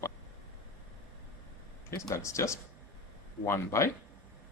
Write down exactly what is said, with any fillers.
Okay, so that's just one by